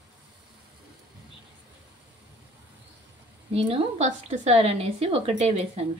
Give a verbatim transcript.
నేను ఫస్ట్ సారి అనేసి ఒకటే వేసాను.